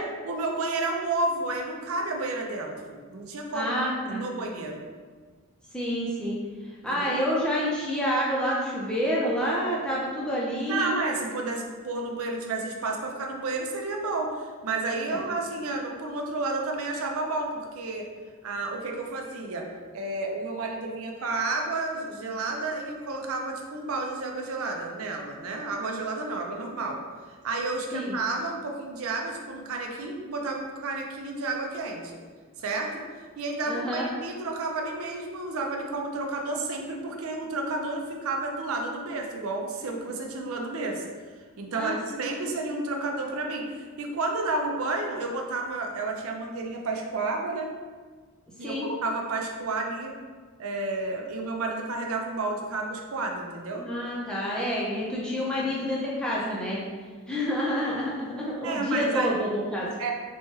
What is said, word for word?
O meu banheiro é um ovo, aí não cabe a banheira dentro. Não tinha como Ah, no tá. banheiro, Sim, sim. Ah, entendeu? eu já enchi a água lá do chuveiro, lá, tava tudo Não, ali. mas se pudesse pôr no banheiro, tivesse espaço para ficar no banheiro, seria bom. Mas aí eu, É. assim, eu, por um outro lado, eu também achava bom, porque ah, o que que eu fazia? É, o meu marido vinha com a água gelada e colocava tipo um balde de água gelada nela, né? Água gelada não, água normal. Aí eu Sim. esquentava um pouquinho de água, tipo um canequinho, botava um canequinho de água quente, certo? E aí dava um Aham. banho e trocava ali mesmo, usava ali como trocador sempre, porque o trocador ficava do lado do berço, igual o seu que você tinha do lado do berço. Então Ah, ela sim. sempre seria um trocador para mim. E quando eu dava o banho, eu botava, ela tinha a mangueirinha para escoar água, né? E eu Sim. colocava para escoar ali, é, e o meu marido carregava um balde com água escoada, entendeu? Ah, tá. É, e tu tinha o marido dentro de casa, né? O É, dia mas aí todo, no caso.